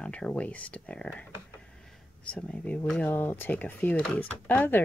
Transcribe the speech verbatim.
around her waist there. So maybe we'll take a few of these other